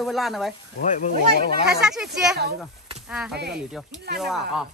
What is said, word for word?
会烂的呗。不会，不会。他下去接。啊，他这个你丢，丢啊啊。